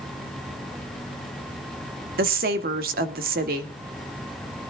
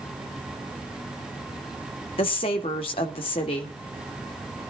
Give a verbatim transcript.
the savers of the city.